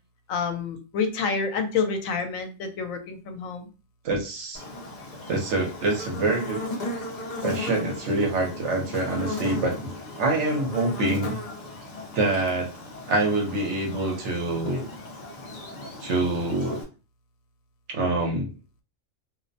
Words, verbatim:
um, retire until retirement that you're working from home? That's that's a that's a very good question. It's really hard to answer honestly, but I am hoping that I will be able to to um